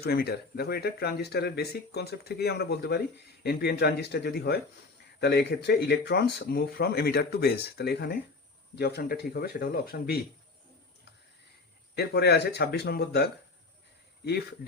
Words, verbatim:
Two emitter. দেখো এটা ট্রানজিস্টারের basic concept থেকেই আমরা বলতে পারি এনপিএন ট্রানজিস্টার যদি হয় তাহলে এক্ষেত্রে electrons move from emitter two base. তাহলে এখানে যে অপশনটা ঠিক হবে সেটা হলো অপশন বি। এরপরে আছে ছাব্বিশ নম্বর দাগ, ইফ